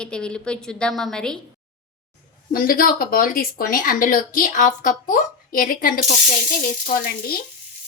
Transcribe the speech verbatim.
అయితే వెళ్ళిపోయి చూద్దామా మరి. ముందుగా ఒక బౌల్ తీసుకొని అందులోకి హాఫ్ కప్పు ఎర్ర కందిపప్పు అయితే వేసుకోవాలండి.